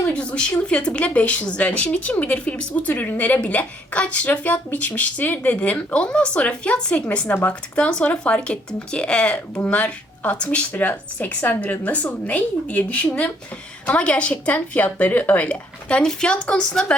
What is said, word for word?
ucuz ışığın fiyatı bile beş yüz liraydı. Şimdi kim bilir Philips bu tür ürünlere bile kaç lira fiyat biçmiştir dedim. Ondan sonra fiyat sekmesine baktıktan sonra fark ettim ki e, bunlar altmış lira, seksen lira nasıl, ne diye düşündüm. Ama gerçekten fiyatları öyle. Yani fiyat konusunda ben